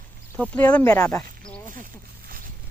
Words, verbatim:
Toplayalım beraber.